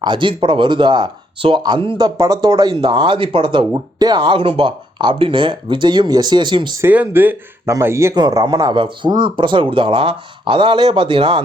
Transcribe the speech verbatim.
அஜித் படம் வருதா, ஸோ அந்த படத்தோட இந்த ஆதி படத்தை விட்டே ஆகணும்பா அப்படின்னு விஜயும் எஸ்ஏசியும் சேர்ந்து நம்ம இயக்குனர் ரமணாவை ஃபுல் ப்ரெஷர் கொடுத்தாங்களாம். அதனாலே பார்த்தீங்கன்னா